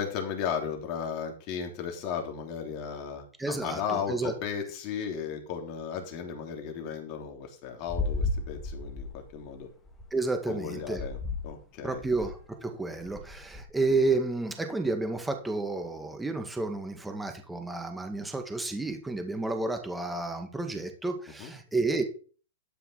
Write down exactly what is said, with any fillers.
intermediario tra chi è interessato magari a a ad Esatto, auto, esa pezzi e con aziende magari che rivendono queste auto, questi pezzi, quindi in qualche modo Esattamente, convogliare okay. propio propio quello. Ehm, e quindi abbiamo fatto io non sono un informatico, ma ma il mio socio sì, quindi abbiamo lavorato a un progetto Mh-mh. e